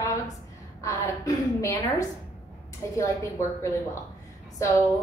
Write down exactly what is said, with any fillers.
dogs' uh, manners. I feel like they work really well. So